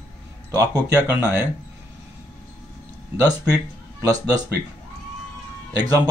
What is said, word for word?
तो आपको क्या करना है, दस फीट प्लस दस फीट, एग्जाम्पल